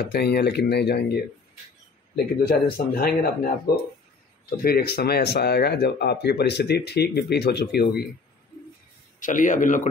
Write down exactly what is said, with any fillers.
जाते हैं लेकिन नहीं जाएंगे, लेकिन दो चार दिन समझाएंगे ना अपने आप को, तो फिर एक समय ऐसा आएगा जब आपकी परिस्थिति ठीक विपरीत हो चुकी होगी। चलिए अब इन लोग को